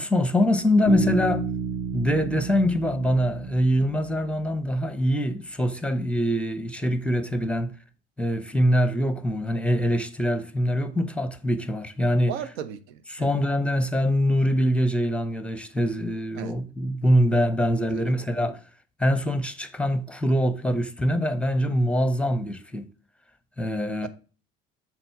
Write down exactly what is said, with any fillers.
Son, sonrasında mesela de desen ki ba- bana e, Yılmaz Erdoğan'dan daha iyi sosyal e, içerik üretebilen e, filmler yok mu? Hani e- eleştirel filmler yok mu? Ta, tabii ki var. Yani Var tabii ki. son dönemde mesela Nuri Bilge Ceylan ya da işte e, Evet. o- bunun be- benzerleri Evet. mesela en son çı- çıkan Kuru Otlar Üstüne be- bence muazzam bir film. E,